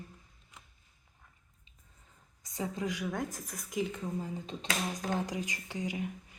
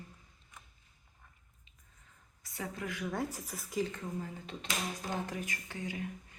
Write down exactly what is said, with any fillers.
все приживеться. Це скільки у мене тут? Раз, два, три, чотири,